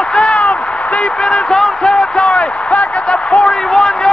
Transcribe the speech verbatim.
Down deep in his own territory, back at the forty-one yard